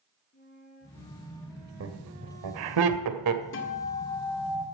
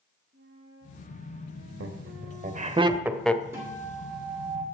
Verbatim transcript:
(no speech)